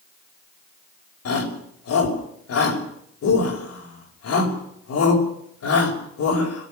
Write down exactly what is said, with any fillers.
(no speech)